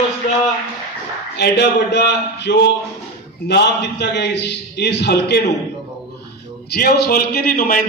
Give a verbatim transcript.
ਦਾ ਐਡਾ ਵੱਡਾ ਜੋ ਨਾਮ ਦਿੱਤਾ ਗਿਆ ਇਸ ਇਸ ਹਲਕੇ ਨੂੰ, ਜੇ ਉਸ ਹਲਕੇ ਦੀ ਨੁਮਾਇੰਦਗੀ